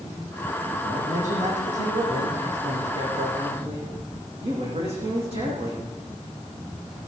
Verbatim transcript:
Why don't you have to take over? You would hurt his feelings terribly.